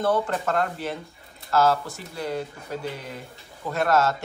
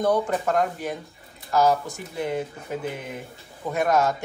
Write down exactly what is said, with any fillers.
No, preparar bien, uh, posible tu pwede coger